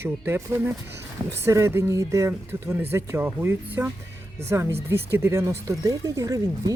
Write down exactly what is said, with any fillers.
Утеплене, всередині йде, тут вони затягуються, замість двісті дев'яносто дев'ять гривень